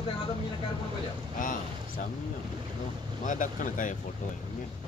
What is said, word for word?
Ah, sa minha. Mga dak ka na kaya photo.